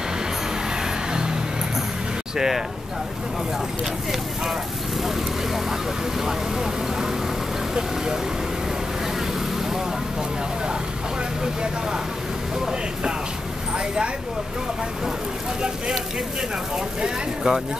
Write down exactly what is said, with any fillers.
是。có những